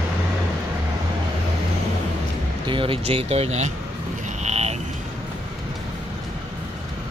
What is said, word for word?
Ito yung radiator niya.